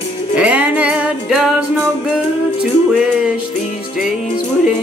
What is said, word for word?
And it does no good to wish these days would end.